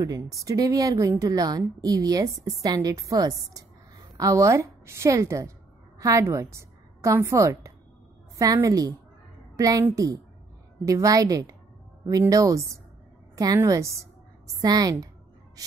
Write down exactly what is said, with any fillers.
Students, today we are going to learn E V S Standard First. Our shelter. Hard words: comfort, family, plenty, divided, windows, canvas, sand,